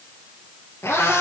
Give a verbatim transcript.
(no speech)